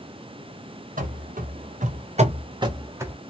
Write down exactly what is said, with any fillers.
(no speech)